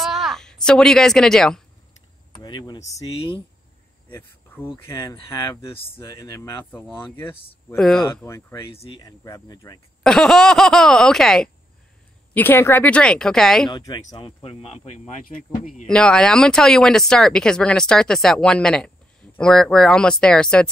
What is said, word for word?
So what are you guys gonna do? Ready? We're gonna see if who can have this uh, in their mouth the longest without going crazy and grabbing a drink. Oh, okay. You can't grab your drink, okay? No drink. So I'm putting my, I'm putting my drink over here. No, I'm gonna tell you when to start because we're gonna start this at one minute. Okay. We're we're almost there. So it's